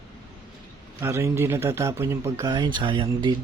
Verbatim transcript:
Para hindi natatapon yung pagkain, sayang din.